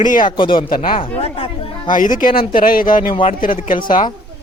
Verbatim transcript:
ಸಗಣಿ ಹಾಕೋದು ಅಂತನಾ? ಹಾಂ, ಇದಕ್ಕೇನಂತೀರ ಈಗ ನೀವು ಮಾಡ್ತಿರೋದು ಕೆಲಸ?